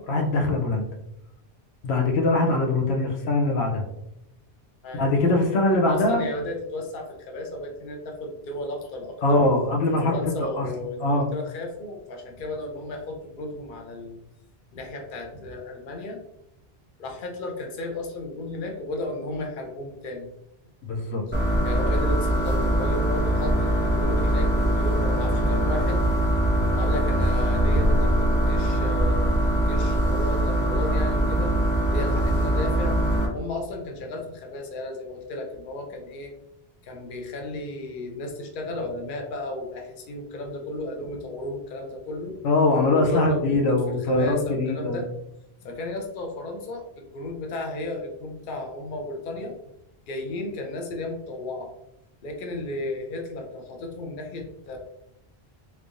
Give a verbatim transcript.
راحت داخله بولندا. بعد كده راحت على بريطانيا في السنه اللي بعدها. بعد كده في السنه اللي بعدها اصلا هي بدات تتوسع في الخباثه وبدات ان هي تاخد دول افضل اكتر. اه قبل ما الحرب تبدا اصلا. اه انجلترا خافوا، فعشان كده بداوا ان هم يحطوا جنودهم على الناحيه بتاعت المانيا. راح هتلر كان سايب اصلا جنود هناك وبداوا ان هم يحاربوهم تاني. بالظبط. يعني هو قدر يستقر هناك ما اعرفش كام واحد قال لك انا ليا جيش جيش هو يعني كده ليا حق مدافع. هم اصلا كان شغال في الخباثه يعني زي ما قلت لك ان هو كان ايه كان بيخلي الناس تشتغل علماء بقى وباحثين والكلام ده كله، قال لهم يطوروا الكلام ده كله. اه وعملوا اسلحه جديده وطيارات جديده. فكان يا اسطى فرنسا الجنود بتاعها هي الجنود بتاعها هم وبريطانيا جايين كالناس اللي هي متطوعه، لكن اللي هتلر كان حاططهم ناحيه